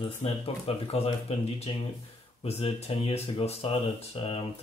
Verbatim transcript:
this netbook, but because I've been DJing with it ten years ago, started um,